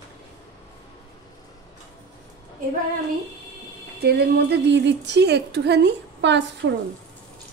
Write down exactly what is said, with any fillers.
এবার আমি তেলের মধ্যে দিয়ে দিচ্ছি একটুখানি পাঁচ ফোড়ন।